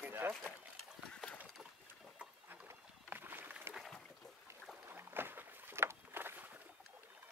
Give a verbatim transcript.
Ja.